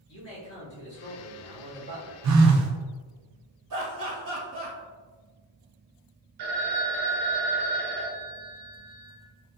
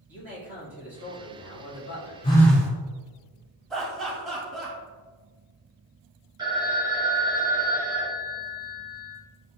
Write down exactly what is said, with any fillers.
You may come to the storeroom now, or the butler.